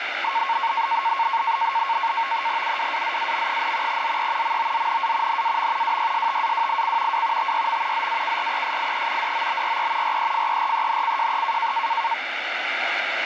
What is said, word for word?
(no speech)